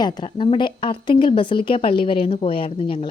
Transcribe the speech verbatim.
യാത്ര നമ്മുടെ അർത്തിങ്കൽ ബസലിക്ക പള്ളി വരെ ഒന്ന് പോയായിരുന്നു ഞങ്ങൾ.